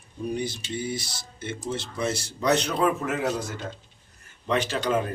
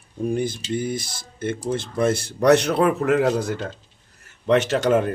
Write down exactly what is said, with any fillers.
উনিশ বিশ একুশ বাইশ বাইশ রকমের ফুলের গাছ আছে, এটা বাইশটা কালারের।